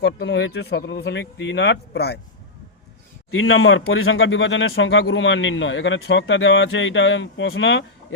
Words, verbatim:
কর্তন হয়েছে সতেরো দশমিক তিন আট প্রায়। তিন নম্বর, পরিসংখ্যান বিভাজনের সংখ্যাগুরু মান নির্ণয়। এখানে ছকটা দেওয়া আছে, এইটা প্রশ্ন।